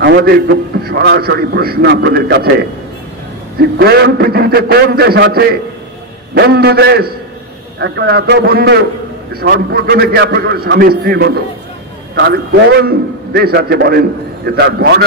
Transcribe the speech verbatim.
আমাদের সরাসরি প্রশ্ন আপনাদের কাছে যে কোন পৃথিবীতে কোন দেশ আছে বন্ধু দেশ একটা এত বন্ধু সম্পর্ক নাকি আপনার স্বামী স্ত্রীর মতো, তাহলে কোন দেশ আছে বলেন যে তার বর্ডার